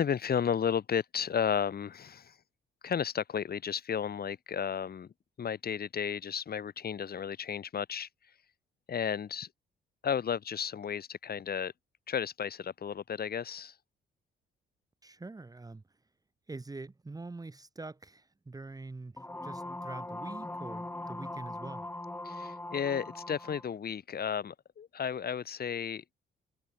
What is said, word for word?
I've been feeling a little bit um, kind of stuck lately, just feeling like um, my day to day, just my routine doesn't really change much. And I would love just some ways to kind of try to spice it up a little bit, I guess. Sure. Um, is it normally stuck during just throughout the week or the weekend as well? Yeah, it's definitely the week. Um, I, w- I would say